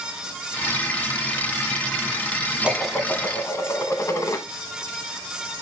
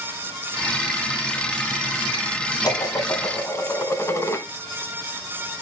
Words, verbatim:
(no speech)